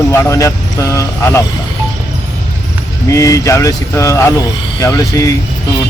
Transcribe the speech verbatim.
वाढवण्यात आला होता. मी ज्यावेळेस इथं आलो त्यावेळेसही तो